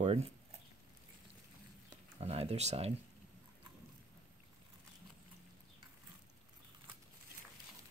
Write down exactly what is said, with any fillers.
cord on either side.